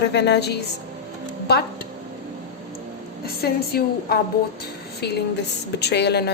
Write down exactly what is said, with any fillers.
of energies, but since you are both feeling this betrayal energy,